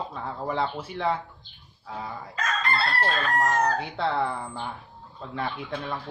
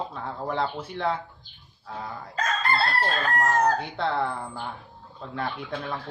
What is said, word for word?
nakakawala po sila. Uh, minsan po walang makakita, ma pag nakita na lang po